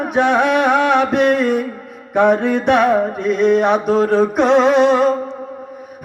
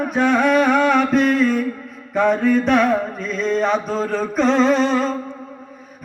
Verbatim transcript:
যাবে কারদারে আদর কো